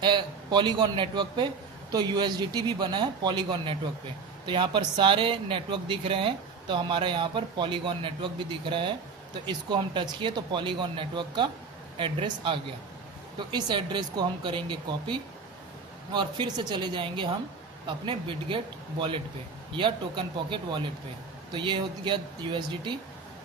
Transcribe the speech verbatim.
Polygon network पे, तो USDT भी बना है पॉलीगॉन नेटवर्क पे। तो यहाँ पर सारे नेटवर्क दिख रहे हैं, तो हमारा यहाँ पर पॉलीगॉन नेटवर्क भी दिख रहा है। तो इसको हम टच किए तो पॉलीगॉन नेटवर्क का एड्रेस आ गया। तो इस एड्रेस को हम करेंगे कॉपी और फिर से चले जाएंगे हम अपने बिटगेट वॉलेट पे या टोकन पॉकेट वॉलेट पे। तो ये हो गया यूएसडीटी।